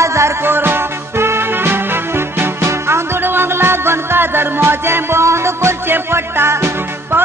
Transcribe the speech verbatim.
Jar करो आंदोलनाक लागून काजार मोजें बंद करचें पडटा।